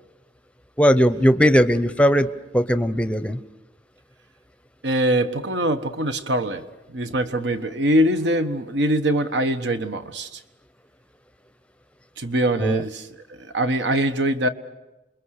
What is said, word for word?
Well, your your video game, your favorite Pokemon video game. Uh, Pokemon Pokemon Scarlet is my favorite. It is the it is the one I enjoy the most. To be Oh, honest, I mean I enjoy that.